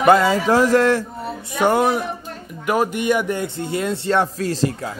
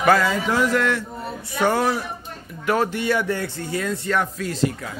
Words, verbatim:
Vaya, entonces son dos días de exigencia física.